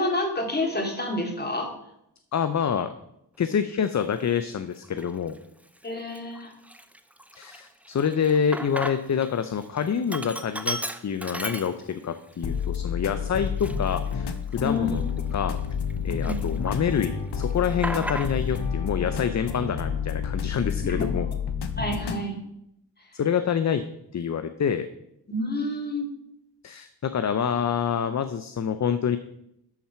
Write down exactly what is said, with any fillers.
なんか検査したんですか？あ、まあ、血液検査だけしたんですけれども、ええ。それで言われて、だからそのカリウムが足りないっていうのは何が起きてるかっていうと、その野菜とか果物うん。とか、えーあと豆類、そこら辺が足りないよっていう、もう野菜全般だなみたいな感じなんですけれども、はいはい。それが足りないって言われて、うーん。だからまあ、まずその本当に